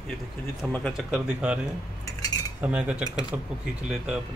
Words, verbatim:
ये देखिए जी, समय का चक्कर दिखा रहे हैं। समय का चक्कर सबको खींच लेता है अपने